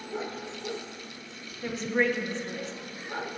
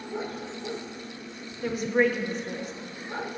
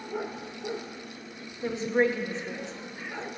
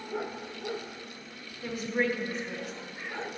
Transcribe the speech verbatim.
There was a break in his voice.